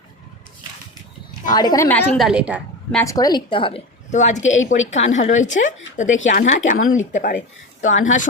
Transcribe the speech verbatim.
আর এখানে matching the letter, match করে লিখতে হবে। তো আজকে এই পরীক্ষা আনহার রয়েছে, তো দেখি আনহা কেমন লিখতে পারে। তো আনহার